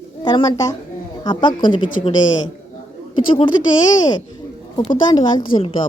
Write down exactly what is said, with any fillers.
தரமாட்டா? அப்பாவுக்கு கொஞ்சம் பிச்சு கொடு. பிச்சு கொடுத்துட்டு இப்போ புத்தாண்டு வாழ்த்து சொல்லிட்டு வா.